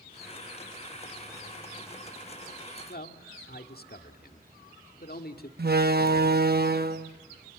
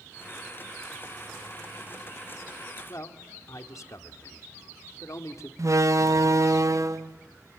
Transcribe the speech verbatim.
Well, I discovered them. It only took